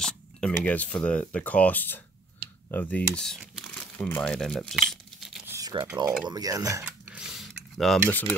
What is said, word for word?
I mean, guys, for the, the cost of these, we might end up just scrapping all of them again. Um, this will be